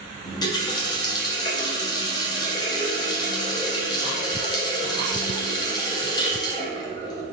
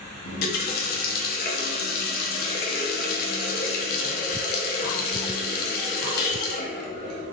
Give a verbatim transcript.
(no speech)